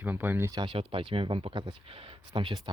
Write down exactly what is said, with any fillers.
i wam powiem, nie chciała się odpalić. Miałem wam pokazać, co tam się stało.